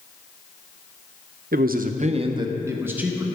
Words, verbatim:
It was his opinion that it was cheaper.